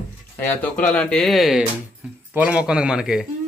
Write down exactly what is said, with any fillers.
అయ్యా తొక్కులు అలాంటి పూల మొక్క ఉంది మనకి